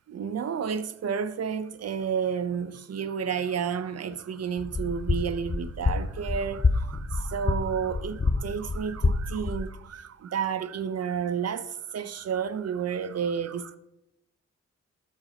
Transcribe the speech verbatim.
No, it's perfect. Um, here where I am, it's beginning to be a little bit darker. So it takes me to think that in our last session, we were the,